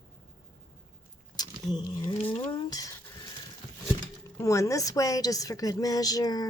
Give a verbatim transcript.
And one this way just for good measure.